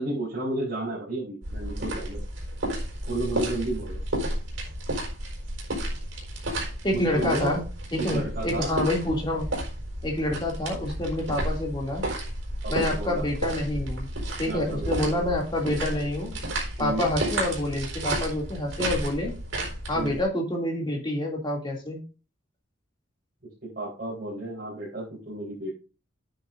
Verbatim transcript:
नहीं पूछ रहा, मुझे जाना है भाई अभी। मैं निकल जाऊंगा। बोलो बोलो जल्दी बोलो। एक लड़का था, एक लड़का एक हाँ भाई पूछ रहा हूँ। एक लड़का था, उसने अपने पापा से बोला मैं आपका बेटा नहीं हूँ, ठीक है। उसने बोला मैं आपका बेटा नहीं हूँ। पापा हंसे और बोले, इसके पापा जो थे हंसे और बोले हाँ बेटा तू तो मेरी बेटी है, बताओ कैसे। उसके पापा बोले हाँ बेटा तू तो मेरी बेटी